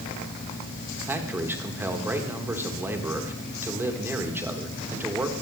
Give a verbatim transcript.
Factories compel great numbers of labor to live near each other and to work